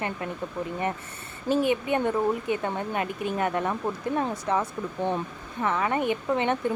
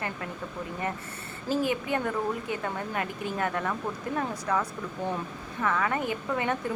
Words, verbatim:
Understand பண்ணிக்க போகிறீங்க. நீங்கள் எப்படி அந்த ரோலுக்கு ஏற்ற மாதிரி நடிக்கிறீங்க அதெல்லாம் பொறுத்து நாங்கள் ஸ்டார்ஸ் கொடுப்போம். ஆனால் எப்போ வேணால் திரும்ப